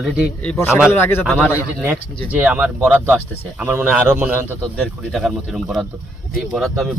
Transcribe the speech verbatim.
Already আমার এই যে নেক্সট যে আমার বরাদ্দ আসতেছে, আমার মনে হয় আরো মনে হয় অন্তত দেড় কোটি টাকার মতো এরকম বরাদ্দ। এই বরাদ্দ আমি